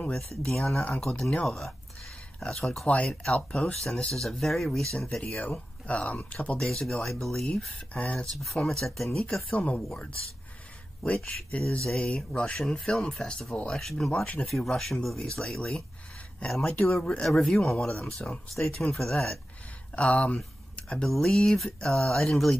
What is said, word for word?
with Diana Ankudinova. Uh, it's called Quiet Outpost, and this is a very recent video, um, a couple days ago I believe, and it's a performance at the Nika Film Awards, which is a Russian film festival. I've actually been watching a few Russian movies lately, and I might do a, re a review on one of them, so stay tuned for that. Um, I believe, uh, I didn't really